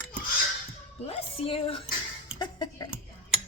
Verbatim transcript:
Bless you.